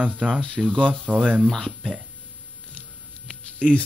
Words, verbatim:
Teraz silgosowe mapy. I